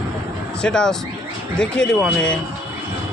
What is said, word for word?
সেটা দেখিয়ে দেবো আমি।